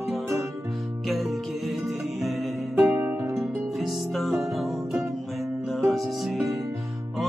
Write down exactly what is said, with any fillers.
Gel hediye fistan aldım endazesi.